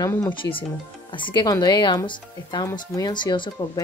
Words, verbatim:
muchísimo. Así que cuando llegamos estábamos muy ansiosos por ver